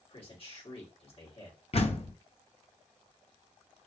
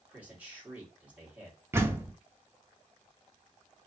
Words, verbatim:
Chris had shrieked as they hit.